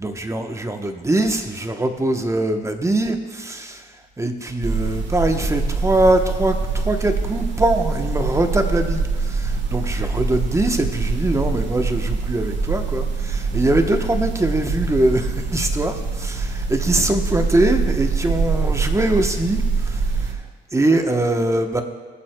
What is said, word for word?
Donc je lui en, je lui en donne dix, je repose euh, ma bille, et puis euh, pareil, il fait trois quatre coups, pan, il me retape la bille. Donc je lui redonne dix, et puis je lui dis non, mais moi je joue plus avec toi, quoi. Et il y avait deux trois mecs qui avaient vu l'histoire, et qui se sont pointés, et qui ont joué aussi. Et euh, bah,